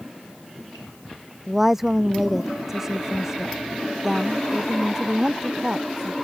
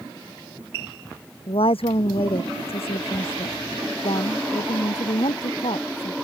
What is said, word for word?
The wise woman waited till she had finished it. Then, looking into the empty cup, she